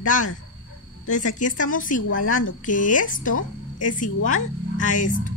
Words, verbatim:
Dad. Entonces aquí estamos igualando que esto es igual a esto.